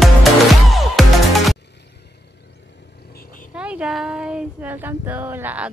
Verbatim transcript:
Hi guys, welcome to Laag